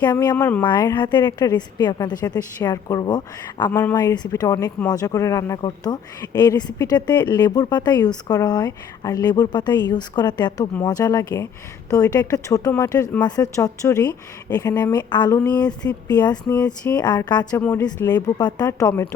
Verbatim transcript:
আজকে আমি আমার মায়ের হাতের একটা রেসিপি আপনাদের সাথে শেয়ার করব। আমার মা এই রেসিপিটা অনেক মজা করে রান্না করতো। এই রেসিপিটাতে লেবুর পাতা ইউজ করা হয়, আর লেবুর পাতা ইউজ করাতে এত মজা লাগে। তো এটা একটা ছোটো মাছের মাছের চচ্চড়ি। এখানে আমি আলু নিয়েছি, পেঁয়াজ নিয়েছি, আর কাঁচামরিচ, লেবু পাতা, টমেটো